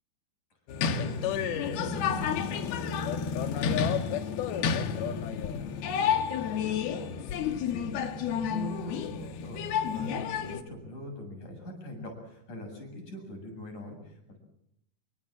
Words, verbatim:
Betul. Itu rasanya pripun no? Petrono yo, betul Petrono yo. Eh, dewe sing jeneng perjuangan kuwi wiwit biyen nganti. Tôi bị hại hết hành động hay là suy nghĩ trước rồi tôi mới nói.